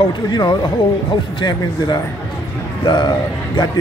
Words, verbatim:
You know, a whole host of champions that I uh, got